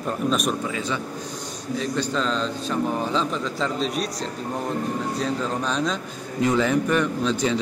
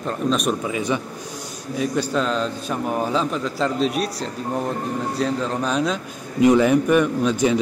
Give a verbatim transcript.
Una sorpresa, e questa diciamo, lampada tardo egizia di nuovo di un'azienda romana, New Lamp, un'azienda